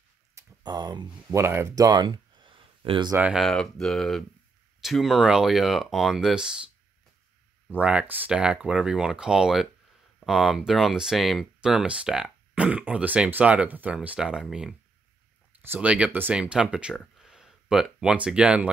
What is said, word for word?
um, what I have done is I have the two Morelia on this rack stack, whatever you want to call it. Um, they're on the same thermostat, or the same side of the thermostat, I mean. So they get the same temperature. But once again, like